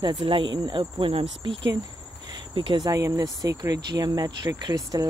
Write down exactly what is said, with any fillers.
that's lighting up when I'm speaking, because I am this sacred geometric crystal